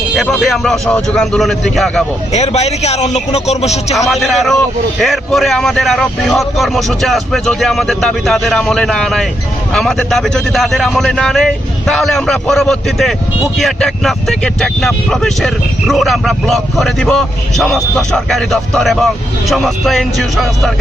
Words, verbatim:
এভাবে আমরা অসহযোগ আন্দোলনের দিকে আগাবো। এর বাইরে কি আর অন্য কোনো কর্মসূচি আমাদের আরো এরপরে আমাদের আরো বৃহৎ কর্মসূচি আসবে যদি আমাদের দাবি তাদের আমলে না নেয়। আমাদের দাবি যদি তাদের আমলে না নেয় তাহলে আমরা পরবর্তীতে উকিয়া টেকনাফ থেকে টেকনাফ প্রবেশের রোড আমরা ব্লক করে দিব। সমস্ত সরকারি দপ্তর এবং সমস্ত এনজিও সংস্থার